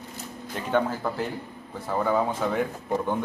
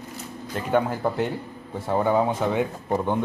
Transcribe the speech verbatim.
Ya quitamos el papel, pues ahora vamos a ver por dónde